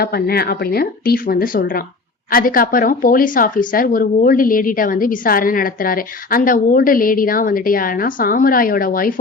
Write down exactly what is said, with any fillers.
பண்ண அப்படின்னு டீஃப் வந்து சொல்றான். அதுக்கப்புறம் போலீஸ் ஆபீசர் ஒரு ஓல்டு லேடிட்ட வந்து விசாரணை நடத்துறாரு. அந்த ஓல்டு லேடி தான் வந்துட்டு யாருன்னா சாமுராயோட ஒய்ஃப்